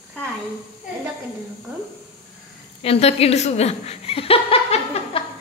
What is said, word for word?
Hi, എന്തൊക്കെയുണ്ട് നോക്കും എന്തൊക്കെയുണ്ട് സുഖം.